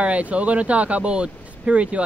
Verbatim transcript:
Alright, so we're going to talk about spiritual